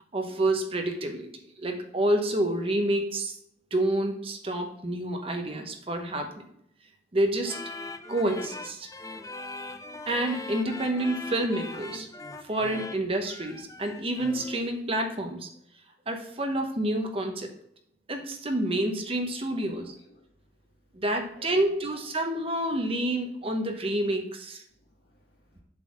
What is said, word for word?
offers predictability. Like also remakes don't stop new ideas for happening. They just coexist. And independent filmmakers, foreign industries, and even streaming platforms are full of new concepts. It's the mainstream studios that tend to somehow lean on the remakes.